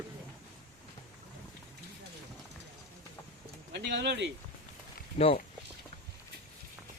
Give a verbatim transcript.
வண்டி கதலடி நோ